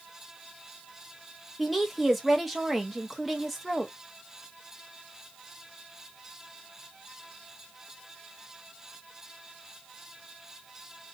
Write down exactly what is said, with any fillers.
Beneath he is reddish-orange, including his throat.